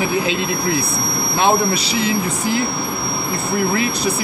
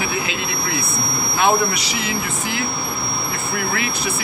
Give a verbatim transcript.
eighty degrees. Now the machine, you see, if we reach the